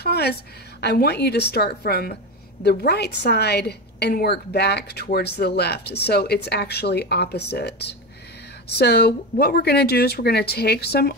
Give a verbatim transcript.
because I want you to start from the right side and work back towards the left, so it's actually opposite. So what we're going to do is we're going to take some